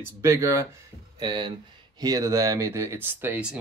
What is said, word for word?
It's bigger, and here the diameter, it stays in